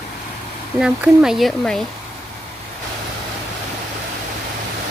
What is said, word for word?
น้ำขึ้นมาเยอะไหม